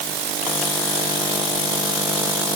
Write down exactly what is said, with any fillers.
(no speech)